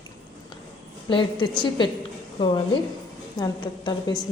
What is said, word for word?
Plate తెచ్చి పెట్టుకోవాలి. అంత తడిపేసి